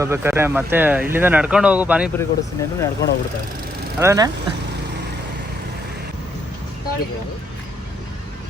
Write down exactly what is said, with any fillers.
ಹೋಗ್ಬೇಕಾದ್ರೆ ಮತ್ತೆ ಇಲ್ಲಿಂದ ನಡ್ಕೊಂಡು ಹೋಗು ಪಾನಿಪುರಿ ಕೊಡಿಸ್ತೀನಿ ಅಂದ್ರೆ ನಡ್ಕೊಂಡು ಹೋಗ್ಬಿಡ್ತಾರೆ. ಅದೇನೆ